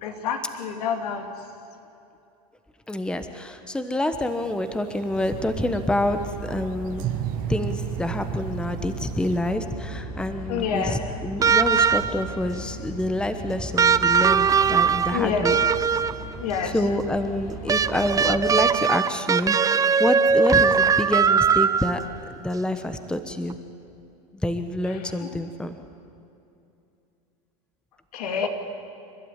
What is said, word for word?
Exactly. That that's Yes. So the last time when we were talking, we were talking about um, things that happen in our day-to-day lives, and we s- yeah. where we stopped off was the life lessons we learned that in the hard way. Yes. Yes. So, um, if I, w- I would like to ask you, what what is the biggest mistake that that life has taught you that you've learned something from? Okay.